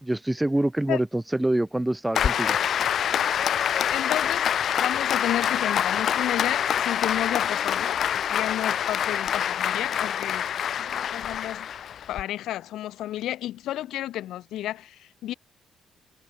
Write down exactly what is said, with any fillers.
Yo estoy seguro que el moretón se lo dio cuando estaba contigo. Entonces, vamos a tener que sentarnos con ella sin que nos la pasamos. Ya no es parte de esta familia, aunque no somos pareja, somos familia. Y solo quiero que nos diga bien